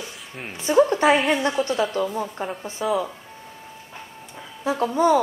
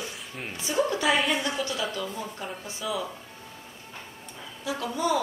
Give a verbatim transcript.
すごく大変なことだと思うからこそ、なんかもう